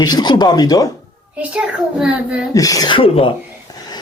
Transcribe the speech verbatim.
Yeşil kurbağa mıydı o? Yeşil kurbağadı. Yeşil kurbağa.